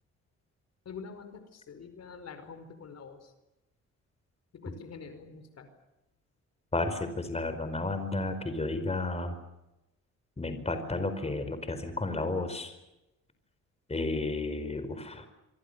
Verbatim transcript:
¿Alguna banda que usted diga la rompe con la voz de cualquier género musical? Parce, pues la verdad, una banda que yo diga me impacta lo que, lo que hacen con la voz. Eh, uf,